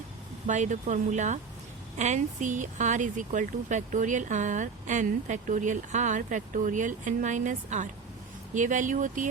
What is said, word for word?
by the formula N C R is equal to factorial R N factorial R factorial N minus R. ये value होती है